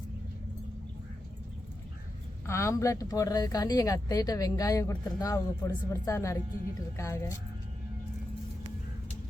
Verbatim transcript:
Omelette போடுறதுக்காண்டி எங்கள் அத்தைகிட்ட வெங்காயம் கொடுத்துருந்தோம். அவங்க பொடிசு பொடிசா நறுக்கிக்கிட்டு இருக்காங்க.